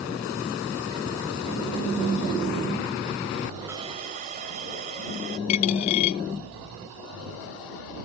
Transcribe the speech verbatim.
(no speech)